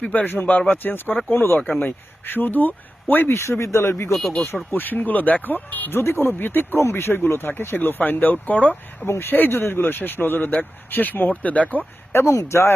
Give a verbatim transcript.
Preparation বারবার change করার কোনো দরকার নাই। শুধু ওই বিশ্ববিদ্যালয়ের বিগত বছর কোশ্চিনগুলো দেখো, যদি কোনো ব্যতিক্রম বিষয়গুলো থাকে সেগুলো ফাইন্ড আউট করো এবং সেই জিনিসগুলো শেষ নজরে দেখ শেষ মুহূর্তে দেখো এবং যা